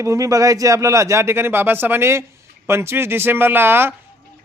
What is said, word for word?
भूमी बघायची आपल्याला, ज्या ठिकाणी बाबासाहेबांनी पंचवीस डिसेंबरला